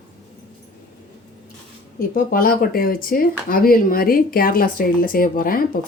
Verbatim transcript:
இப்போ பலாக்கொட்டையை வச்சு அவியல் மாதிரி கேரளா ஸ்டைலில் செய்ய போகிறேன். இப்போ